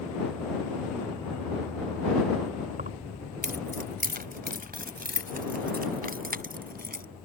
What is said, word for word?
(no speech)